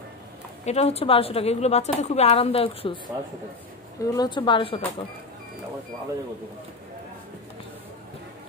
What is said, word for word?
এটা হচ্ছে বারোশো টাকা। এগুলো বাচ্চাদের খুবই আরামদায়ক শুজ। এগুলো হচ্ছে বারোশো টাকা।